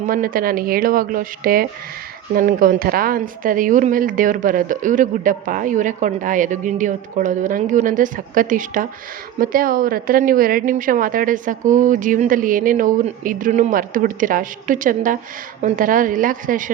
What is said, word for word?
ಅಮ್ಮನ ನಾನು ಹೇಳುವಾಗಲೂ ಅಷ್ಟೇ ನನಗೆ ಒಂಥರ ಅನಿಸ್ತದೆ, ಇವ್ರ ಮೇಲೆ ದೇವ್ರು ಬರೋದು, ಇವರೇ ಗುಡ್ಡಪ್ಪ, ಇವರೇ ಕೊಂಡಾಯೋದು, ಗಿಂಡಿ ಹೊತ್ಕೊಳ್ಳೋದು. ನಂಗೆ ಇವ್ರಂದರೆ ಸಖತ್ ಇಷ್ಟ. ಮತ್ತು ಅವ್ರ ಹತ್ರ ನೀವು ಎರಡು ನಿಮಿಷ ಮಾತಾಡೋದು ಸಾಕು, ಜೀವನದಲ್ಲಿ ಏನೇ ನೋವು ಇದ್ರೂ ಮರೆತು ಬಿಡ್ತೀರಾ, ಅಷ್ಟು ಚೆಂದ ಒಂಥರ ರಿಲ್ಯಾಕ್ಸೇಷನ್